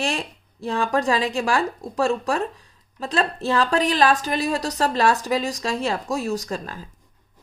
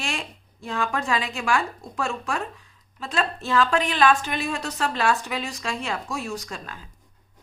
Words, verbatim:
ये यहाँ पर जाने के बाद ऊपर ऊपर मतलब यहाँ पर ये लास्ट वैल्यू है तो सब लास्ट वैल्यूज़ का ही आपको यूज़ करना है।